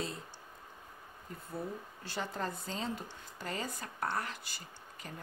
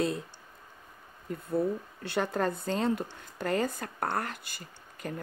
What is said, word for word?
E vou já trazendo para essa parte, que é minha